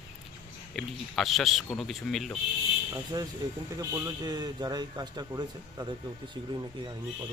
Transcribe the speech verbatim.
এমনি আশ্বাস কোনো কিছু মিলল? আশ্বাস এখান থেকে বললো যে যারা এই কাজটা করেছে তাদেরকে অতি শীঘ্রই নাকি আইনি পদক্ষেপ